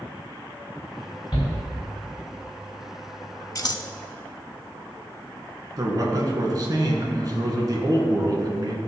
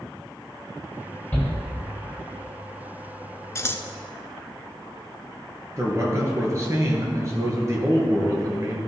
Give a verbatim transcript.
Their weapons were the same as those of the Old World and made